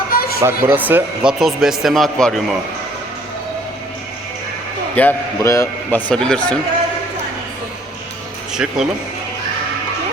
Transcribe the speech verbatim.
Bak burası vatoz besleme akvaryumu. Gel buraya basabilirsin. Çık oğlum.